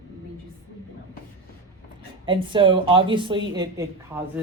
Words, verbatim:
It made you sleepy. And so obviously it, it causes